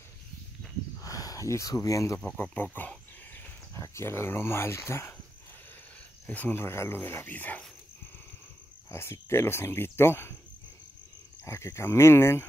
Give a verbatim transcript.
ir subiendo poco a poco aquí a la loma alta es un regalo de la vida. Así que los invito a que caminen